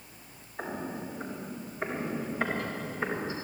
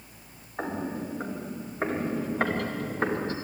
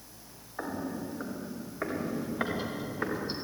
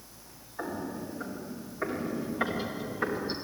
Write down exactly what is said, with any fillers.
(no speech)